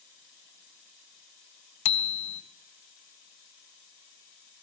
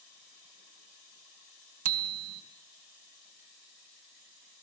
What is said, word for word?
(no speech)